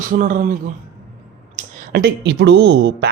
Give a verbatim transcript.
వస్తున్నాడు మీకు అంటే ఇప్పుడు